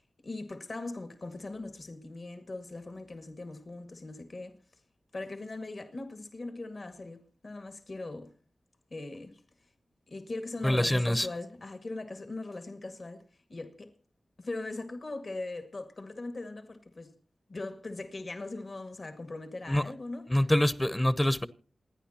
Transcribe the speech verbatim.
Y porque estábamos como que confesando nuestros sentimientos, la forma en que nos sentíamos juntos y no sé qué, para que al final me diga, no, pues es que yo no quiero nada serio, nada más quiero, eh, eh, quiero que sea una relación Relaciones. casual, ajá, quiero una, casu- una relación casual. Y yo, ¿qué? Pero me sacó como que to- completamente de onda porque pues yo pensé que ya nos íbamos a comprometer a No, algo, ¿no? no te lo espe- no te lo esperaba.